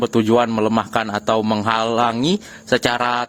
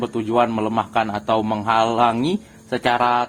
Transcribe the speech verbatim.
bertujuan melemahkan atau menghalangi secara